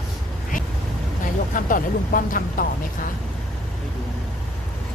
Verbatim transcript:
นายกทำต่อแล้วลุงป้อมทำต่อไหมคะ